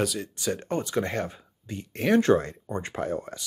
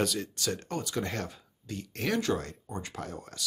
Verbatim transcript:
It said, oh, it's going to have the Android Orange Pi O S.